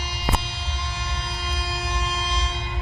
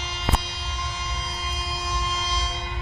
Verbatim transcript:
(no speech)